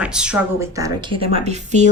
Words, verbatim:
might struggle with that, okay? They might be feeling